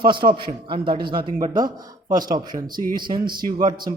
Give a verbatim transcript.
first option, and that is nothing but the first option. See, since you got simple